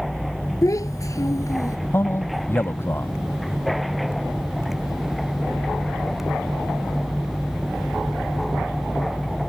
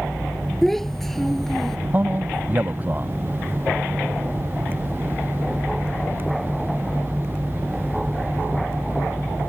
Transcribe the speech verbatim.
Oh, yellow claw.